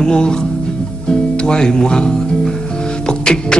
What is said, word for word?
Amour, toi et moi, pour quelque